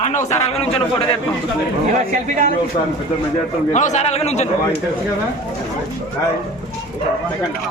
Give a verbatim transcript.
అన్న ఒకసారి అలాగే నుంచండి ఫోటో తీస్తాం సెల్ఫీ కావాలి ఒకసారి మెజారిటీ ఒకసారి అలాగే నుంచండి